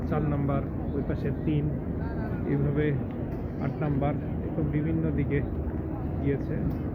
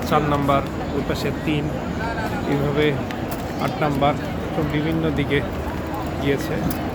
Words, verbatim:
চার নাম্বার, ওই পাশে তিন, এইভাবে আট নাম্বার, সব বিভিন্ন দিকে গিয়েছে।